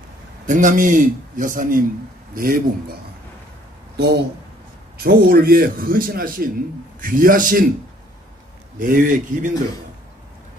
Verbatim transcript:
백남희 여사님 네 분과 또 조국을 위해 헌신하신 귀하신 내외 기빈들과